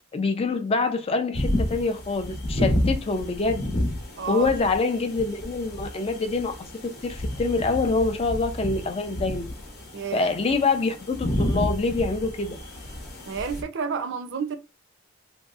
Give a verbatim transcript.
بييجي له بعده سؤال من حتة تانية خالص، شتتهم بجد. وهو آه. زعلان جدًا لإن الم المادة دي نقّصته كتير في الترم الأول، هو ما شاء الله كان من الأوائل دايمًا. ياه! فليه بقى بيحبطوا الطلاب، ليه بيعملوا كده؟ ما هي الفكرة بقى منظومة الت